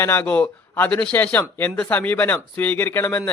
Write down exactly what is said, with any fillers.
അതിനുശേഷം എന്ത് സമീപനം സ്വീകരിക്കണമെന്ന്